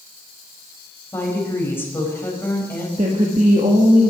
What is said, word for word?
By degrees both Hepburn and there could be only